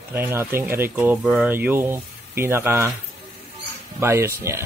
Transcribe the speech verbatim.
Try nating i-recover yung pinaka bias niya.